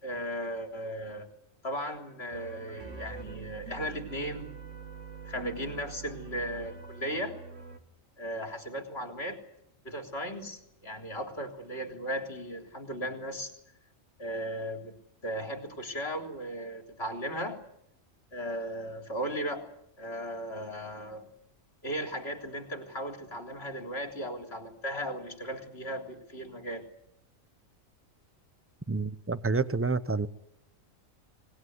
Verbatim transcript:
آه، طبعا آه، يعني احنا الاثنين خريجين نفس ال- الكليه، آه، حاسبات ومعلومات، كمبيوتر ساينس. يعني اكتر كليه دلوقتي الحمد لله الناس آه، بتحب تخشها وتتعلمها. آه، فقول لي بقى، آه، ايه الحاجات اللي انت بتحاول تتعلمها دلوقتي او اللي اتعلمتها او اللي اشتغلت بيها في في المجال؟ الحاجات اللي أنا اتعلمتها